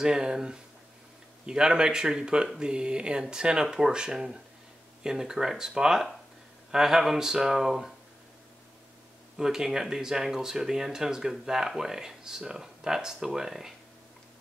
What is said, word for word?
in, you got to make sure you put the antenna portion in the correct spot. I have them so, looking at these angles here, the antennas go that way, so that's the way.